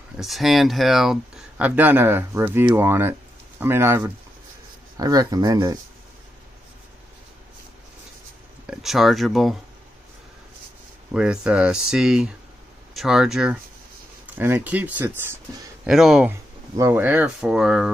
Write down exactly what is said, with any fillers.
It's handheld. I've done a review on it. I mean, I would, I recommend it. Chargeable with a C charger, and it keeps its, it'll blow air for